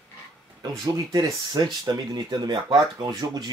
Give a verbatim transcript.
É um jogo interessante também do Nintendo sessenta e quatro, que é um jogo de